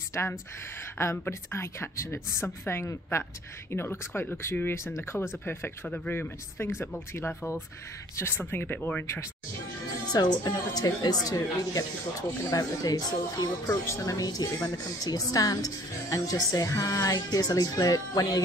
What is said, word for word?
stands, um, but it's eye-catching. It's something that, you know, it looks quite luxurious and the colours are perfect for the room. It's things at multi-levels. It's just something a bit more interesting. So another tip is to really get people talking about the day. So if you approach them immediately when they come to your stand and just say, hi, here's a leaflet, when are you